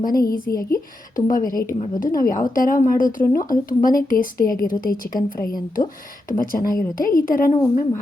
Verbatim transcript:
ತುಂಬಾ ಈಸಿಯಾಗಿ ತುಂಬ ವೆರೈಟಿ ಮಾಡ್ಬೋದು. ನಾವು ಯಾವ ಥರ ಮಾಡಿದ್ರೂ ಅದು ತುಂಬಾ ಟೇಸ್ಟಿಯಾಗಿರುತ್ತೆ. ಈ ಚಿಕನ್ ಫ್ರೈ ಅಂತೂ ತುಂಬ ಚೆನ್ನಾಗಿರುತ್ತೆ. ಈ ಥರನೂ ಒಮ್ಮೆ